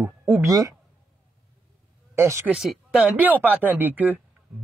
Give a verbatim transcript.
Ou bien, est-ce que c'est tendez ou pas tendez que